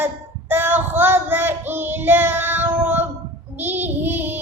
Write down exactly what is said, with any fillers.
اتخذ إلى ربه